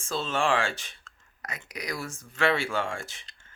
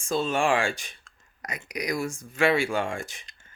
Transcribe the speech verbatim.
so large. I, it was very large.